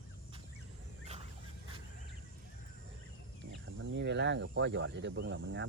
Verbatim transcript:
มันมีเวลากับพ่อหยอดเลยเดี๋ยวเบิ่งแล้วมันงาม